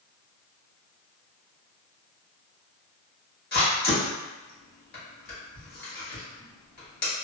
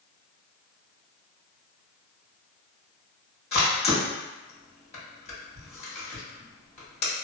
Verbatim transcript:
(no speech)